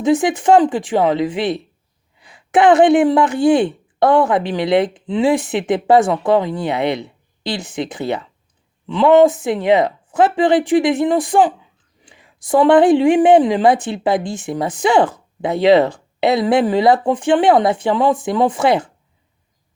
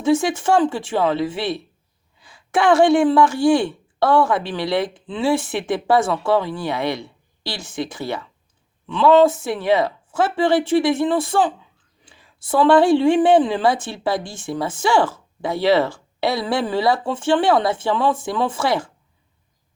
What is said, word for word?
de cette femme que tu as enlevée, car elle est mariée. » Or, Abimélec ne s'était pas encore uni à elle. Il s'écria, « Mon Seigneur, frapperais-tu des innocents? Son mari lui-même ne m'a-t-il pas dit, c'est ma sœur? D'ailleurs, elle-même me l'a confirmé en affirmant, c'est mon frère. »